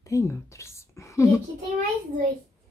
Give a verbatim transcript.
Tem outros. E aqui tem mais dois.